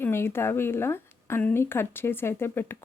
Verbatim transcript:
మిగతావి ఇలా అన్నీ కట్ చేసి అయితే పెట్టుకో.